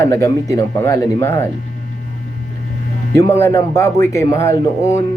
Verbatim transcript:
na gamitin ang pangalan ni Mahal. Yung mga nambaboy kay Mahal noon